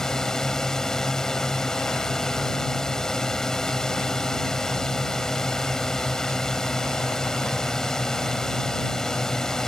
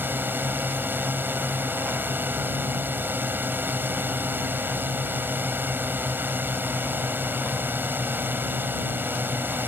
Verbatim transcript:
(no speech)